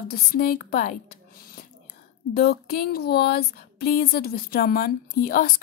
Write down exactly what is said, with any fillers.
the snake bite. The king was pleased with Raman. He asked